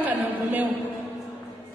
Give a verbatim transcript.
Kana ngomeo